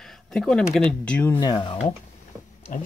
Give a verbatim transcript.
I think what I'm going to do now,